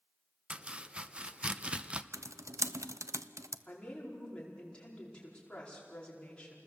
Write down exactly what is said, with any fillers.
I made a movement intended to express resignation.